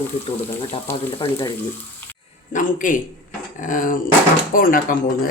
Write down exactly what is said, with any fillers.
നമുക്ക് ഇട്ട് കൊടുക്കാം കേട്ടോ. അപ്പോൾ അതിൻ്റെ പണി കഴിഞ്ഞു. നമുക്കേ അപ്പം ഉണ്ടാക്കാൻ പോകുന്നത്